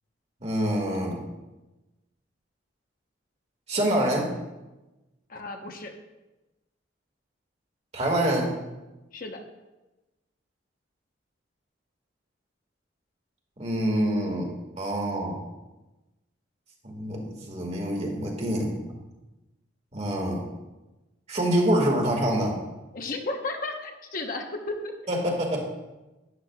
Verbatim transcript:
嗯，香港人、啊、不是，台湾人，是的，嗯，哦，三个字没有演过电影，嗯，双截棍儿是不是他唱的？是是的，